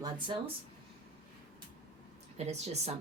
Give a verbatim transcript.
blood cells. But it's just some